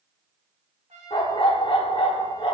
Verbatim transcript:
(no speech)